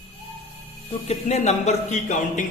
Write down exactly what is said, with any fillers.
तो कितने नंबर की काउंटिंग